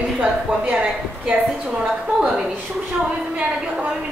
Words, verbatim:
Mtu akikwambia na kiasi hicho unaona kama wewe amenishusha, wewe mimi anajua kama mimi